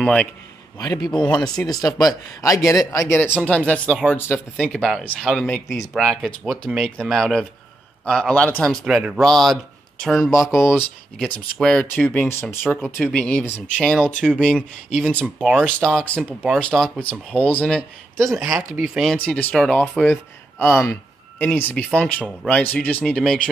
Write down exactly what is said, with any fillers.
I'm like, why do people want to see this stuff? But I get it. I get it. Sometimes that's the hard stuff to think about, is how to make these brackets, what to make them out of. Uh, a lot of times threaded rod, turnbuckles, you get some square tubing, some circle tubing, even some channel tubing, even some bar stock, simple bar stock with some holes in it. It doesn't have to be fancy to start off with. Um, it needs to be functional, right? So you just need to make sure